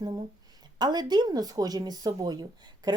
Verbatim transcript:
але дивно схожі між собою.